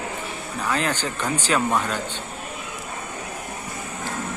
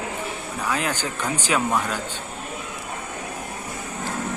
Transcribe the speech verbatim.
અને અહીંયા છે ઘનશ્યામ મહારાજ.